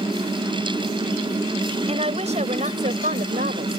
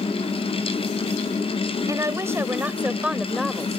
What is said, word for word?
And I wish I were not so fond of novels.